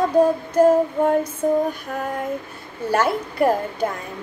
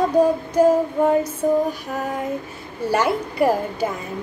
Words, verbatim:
above the world so high, like a diamond.